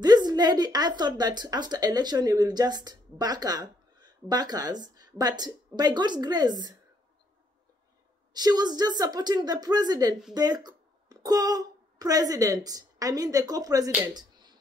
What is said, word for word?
This lady, I thought that after election he will just back her, back us, but by God's grace, she was just supporting the president, the co-president, I mean the co-president.